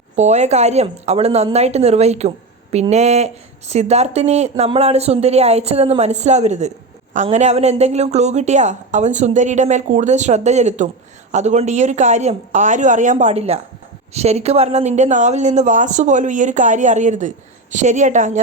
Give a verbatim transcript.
പോയ കാര്യം അവൾ നന്നായിട്ട് നിർവഹിക്കും. പിന്നെ സിദ്ധാർത്ഥിന് നമ്മളാണ് സുന്ദരി അയച്ചതെന്ന് മനസ്സിലാവരുത്. അങ്ങനെ അവൻ എന്തെങ്കിലും ക്ലൂ കിട്ടിയാൽ അവൻ സുന്ദരിയുടെ മേൽ കൂടുതൽ ശ്രദ്ധ ചെലുത്തും. അതുകൊണ്ട് ഈ ഒരു കാര്യം ആരും അറിയാൻ പാടില്ല. ശരിക്ക് പറഞ്ഞാൽ നിന്റെ നാവിൽ നിന്ന് വാസു പോലും ഈ ഒരു കാര്യം അറിയരുത്. ശരിയേട്ടാ, ഞാൻ